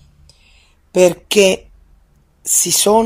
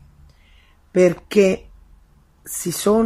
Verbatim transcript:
perché si sono